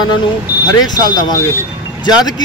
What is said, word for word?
ਉਹਨਾਂ ਨੂੰ ਹਰੇਕ ਸਾਲ ਦੇਵਾਂਗੇ, ਜਦ ਕਿ